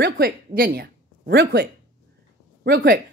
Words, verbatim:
Real quick, didn't you? Real quick. Real quick.